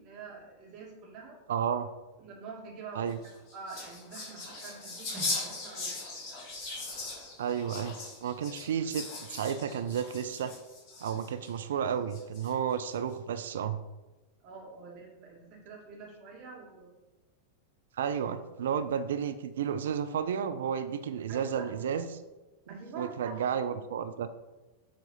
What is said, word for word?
اللي هي ازاز كلها. اه كنا بنقعد نجيبها بس ايوه كانت اه يعني ندخن فيها، دي كانت بتبقى خطيرة. ايوه ايوه، ما كانش فيه ست ساعتها، كان ذات لسه، او ما كانتش مشهوره قوي، كان هو الصاروخ بس. اه اه ولاد بقت ازازة كده طويلة شوية و... ايوه، اللي هو تبدلي تديله ازازه فاضيه وهو يديك الازازه ايوه الازاز ايوه صح. وترجعي والحوار ده.